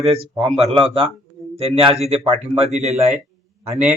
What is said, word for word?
Form भरला होता, त्यांनी आज इथे पाठिंबा दिलेला आहे. अनेक